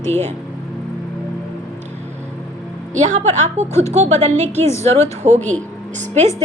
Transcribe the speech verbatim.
है। यहाँ पर आपको खुद को बदलने की जरूरत होगी। स्पेस